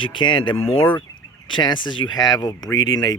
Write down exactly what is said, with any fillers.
you can, the more chances you have of breeding a